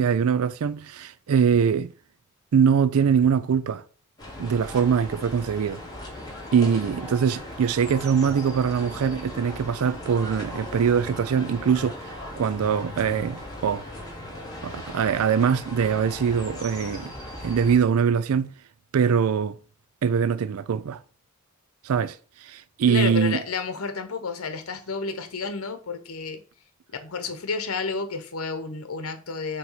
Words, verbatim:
hay una oración, eh, no tiene ninguna culpa de la forma en que fue concebido. Y entonces yo sé que es traumático para la mujer el tener que pasar por el periodo de gestación, incluso cuando, eh, oh, además de haber sido eh, debido a una violación, pero el bebé no tiene la culpa, ¿sabes? Claro, pero la, Y la mujer tampoco, o sea, la estás doble castigando porque la mujer sufrió ya algo que fue un, un acto de